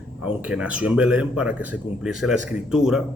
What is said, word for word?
aunque nació en Belén para que se cumpliese la escritura